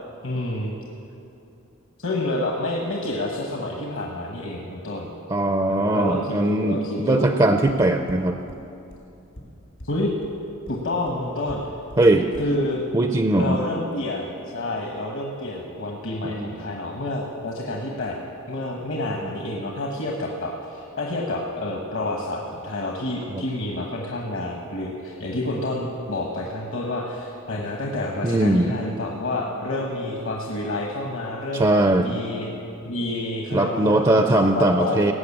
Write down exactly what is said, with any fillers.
อืมซึ่งเลยแบบไม่ไม่กี่รัชสมัยที่ผ่านมานี่เองคุณต้นอ๋อเออแล้วลองคิดงั้นดูลองคิดดูรัชกาลที่แปดนะครับเฮ้ยถูกต้องคุณต้นเฮ้ยคืออุ้ยจริงเหรอเราเริ่มเปลี่ยนใช่เราเริ่มเปลี่ยนวันปีใหม่ของไทยเนาะเมื่อรัชกาลที่แปดเมื่อไม่นานมานี้เองเนาะถ้าเทียบกับแบบถ้าเทียบกับเอ่อประวัติศาสตร์ของไทยเราที่ที่มีมาค่อนข้างนานหรืออย่างที่คุณต้นบอกไปข้างต้นว่า อะไรนะตั้งแต่รัอืมชกาลที่ห้าหรือเปล่าเพราะว่าเริ่มมีความสิวิไลซ์เข้ามาเริ่มใช่มีมีเขาเรียกรับรู้วัฒนธรรมต่างประเทศ